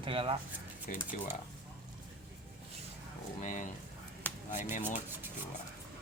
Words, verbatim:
เธอละเชิญจั่วโอ้แม่งไล่แม่มดจั่ว